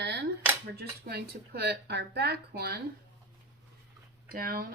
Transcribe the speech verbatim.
Then we're just going to put our back one down